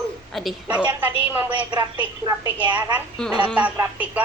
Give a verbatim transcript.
Adi. Macam oh. tadi membuat grafik-grafik ya kan, mm-hmm. data grafik.